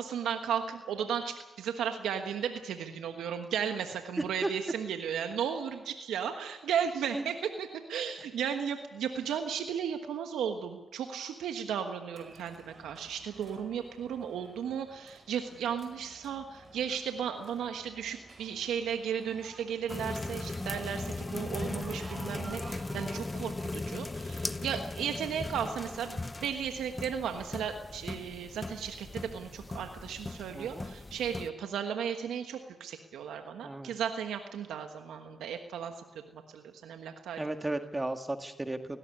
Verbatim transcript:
odasından kalkıp odadan çıkıp bize taraf geldiğinde bir tedirgin oluyorum. Gelme sakın buraya diyesim geliyor yani. Ne olur git ya. Gelme. Yani yap, yapacağım işi bile yapamaz oldum. Çok şüpheci davranıyorum kendime karşı. İşte doğru mu yapıyorum? Oldu mu? Ya yanlışsa ya işte ba- bana işte düşük bir şeyle geri dönüşle gelirlerse işte derlerse ki bu olmamış bilmem ne. Yani çok korkutucu. Ya yeteneğe kalsa mesela belli yeteneklerim var. Mesela şey, zaten şirkette de bunu çok arkadaşım söylüyor. Şey diyor, pazarlama yeteneği çok yüksek diyorlar bana. Hmm. Ki zaten yaptım daha zamanında. App falan satıyordum hatırlıyorsan, emlaktaydım. Evet evet, bir al satışları yapıyordum.